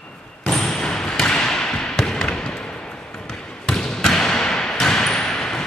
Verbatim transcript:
(no speech)